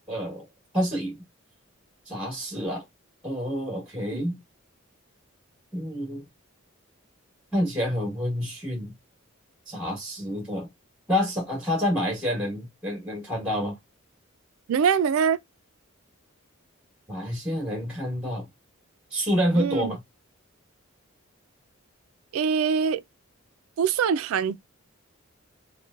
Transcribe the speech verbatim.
呃，它是以杂食啊，呃，OK，嗯，看起来很温驯，杂食的。那是啊，它在马来西亚能能能看到吗？能啊能啊，马来西亚能看到，数量会多嗯，吗？诶，不算罕，